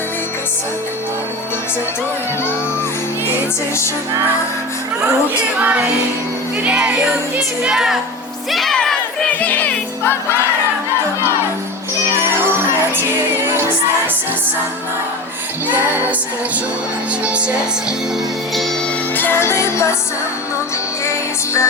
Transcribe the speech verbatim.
И тишина, руки мои греют тебя. Все разбрелись по парам домой. Не уходи, останься со мной. Я расскажу, о чем здесь. Пьяный пацан, но мне избрать.